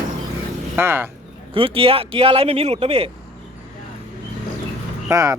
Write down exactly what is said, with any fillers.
อ่าคือเกียร์เกียร์อะไรไม่มีหลุดนะพี่อ่า